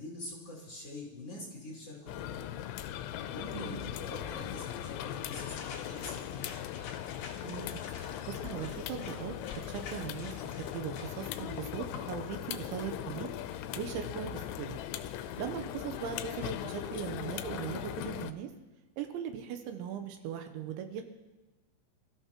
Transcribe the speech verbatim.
زين السكر في الشاي وناس كتير شاركوا. قسم الوظيفة الضغوط بتشكل عملية تحديد وصفات الضغوط أو فيديو قصير قليل بشكل أسطوري. لما القصص بقى وصلت بشكل للناس ويعرفوا كل الناس، الكل بيحس إن هو مش لوحده، وده بيخلق